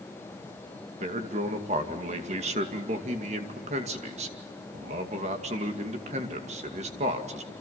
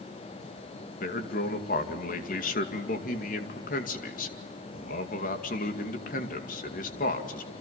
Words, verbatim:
There had grown upon him lately certain bohemian propensities, a love of absolute independence in his thoughts as